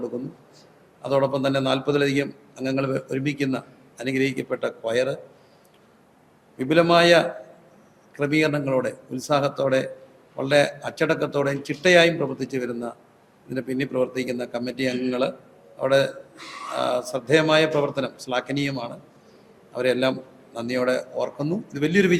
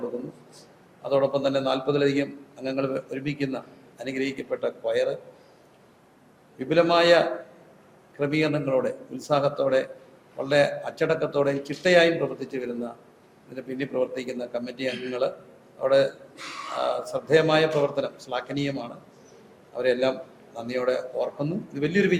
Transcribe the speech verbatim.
കൊടുക്കുന്നു. അതോടൊപ്പം തന്നെ നാൽപ്പതിലധികം അംഗങ്ങൾ ഒരുമിക്കുന്ന അനുഗ്രഹിക്കപ്പെട്ട ക്വയർ വിപുലമായ ക്രമീകരണങ്ങളോടെ ഉത്സാഹത്തോടെ വളരെ അച്ചടക്കത്തോടെയും ചിട്ടയായും പ്രവർത്തിച്ചു വരുന്ന ഇതിന് പിന്നിൽ പ്രവർത്തിക്കുന്ന കമ്മിറ്റി അംഗങ്ങൾ അവിടെ ശ്രദ്ധേയമായ പ്രവർത്തനം ശ്ലാഘനീയമാണ്. അവരെല്ലാം നന്ദിയോടെ ഓർക്കുന്നു. ഇത് വലിയൊരു